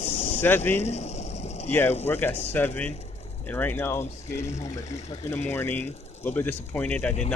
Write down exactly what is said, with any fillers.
seven. Yeah, work at seven. And right now I'm skating home at three o'clock in the morning. A little bit disappointed I did not